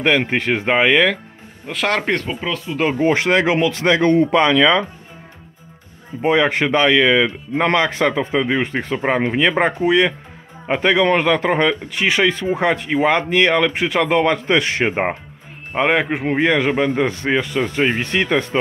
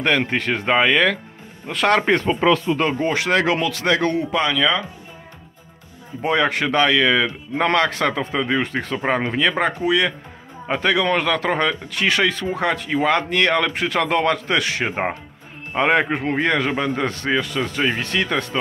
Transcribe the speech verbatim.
Denty się zdaje. No szarp jest po prostu do głośnego, mocnego łupania, bo jak się daje na maksa, to wtedy już tych sopranów nie brakuje, a tego można trochę ciszej słuchać i ładniej, ale przyczadować też się da. Ale jak już mówiłem, że będę jeszcze z J V C testował,